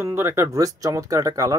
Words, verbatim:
সুন্দর একটা ড্রেস, চমৎকার একটা কালার।